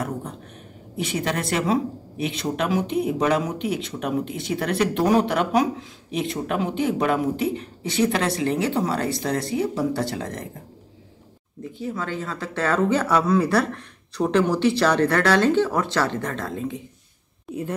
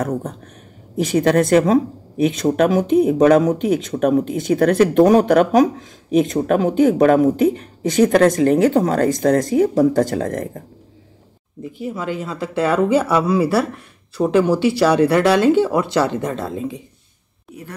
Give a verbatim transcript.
होगा। इसी तरह से अब हम एक छोटा मोती, एक बड़ा मोती, एक छोटा मोती, इसी तरह से दोनों तरफ हम एक छोटा मोती, एक बड़ा मोती इसी तरह से लेंगे तो हमारा इस तरह से ये बनता चला जाएगा। देखिए हमारा यहाँ तक तैयार हो गया। अब हम इधर छोटे मोती चार इधर डालेंगे और चार इधर डालेंगे। इधर